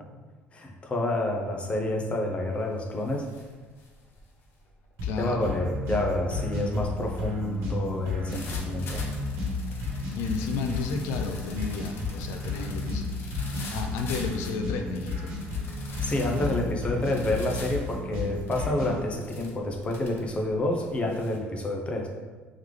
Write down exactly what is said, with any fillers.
toda la serie esta de la Guerra de los Clones. Claro. Te va a doler, ya verás, sí, es más profundo el sentimiento. Y encima, entonces, claro, tenés, o sea, tenés el episodio. Ah, antes del episodio tres, me dijiste. Sí, antes del episodio tres, ver la serie porque pasa durante ese tiempo, después del episodio dos y antes del episodio tres.